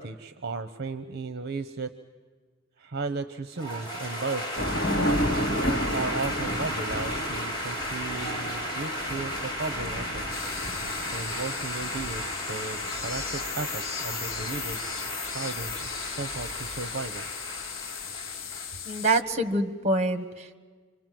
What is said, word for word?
advantage are framed in ways that highlight resilience and loyalty, and are often mobilized to contribute to recovery efforts, reinforcing ideas that collective effort of the individuals are essential to survival. That's a good point.